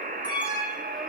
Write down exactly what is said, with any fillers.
(no speech)